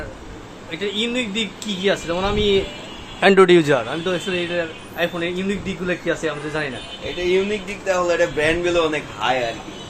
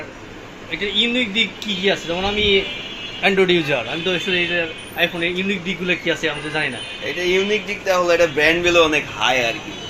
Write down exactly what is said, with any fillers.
একটা ইউনিক দিক কী কী আছে? যেমন আমি অ্যান্ড্রয়েড ইউজার, আমি তো আসলে এটার আইফোনের ইউনিক দিকগুলো কী আছে আমি তো জানি না। এটা ইউনিক দিকটা হলো এটা ব্র্যান্ড ভ্যালু অনেক হাই আর কি।